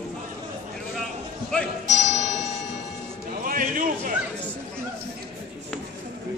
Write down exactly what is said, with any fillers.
Давай, Илюха!